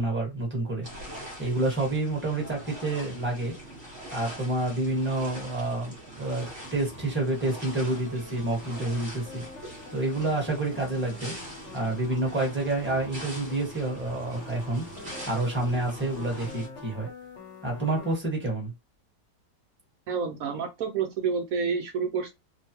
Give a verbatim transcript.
আবার নতুন করে এইগুলো সবই মোটামুটি চাকরিতে লাগে। আর তোমার বিভিন্ন টেস্ট হিসাবে টেস্ট ইন্টারভিউ দিতেছি, মক ইন্টারভিউ দিতেছি, তো এগুলো আশা করি কাজে লাগবে। আর বিভিন্ন কয়েক জায়গায় ইন্টারভিউ দিয়েছি এখন, আরও সামনে আছে, ওগুলো দেখি কি হয়। আর তোমার প্রস্তুতি কেমন? হ্যাঁ বন্ধু, আমার তো প্রস্তুতি বলতে এই শুরু করছি